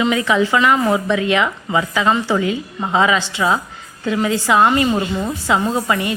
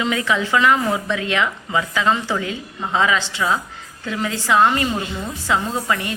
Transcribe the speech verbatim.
திருமதி கல்பனா மோர்பரியா வர்த்தகம் தொழில் மகாராஷ்டிரா. திருமதி சாமி முர்மு சமூக பணி